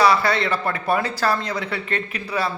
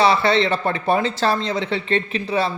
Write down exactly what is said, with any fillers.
எடப்பாடி பழனிசாமி அவர்கள் கேட்கின்ற